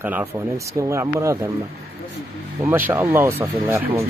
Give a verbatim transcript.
كنعرفوه هنا مسكين الله يعمرها دار ما وما شاء الله وصافي الله يرحمه.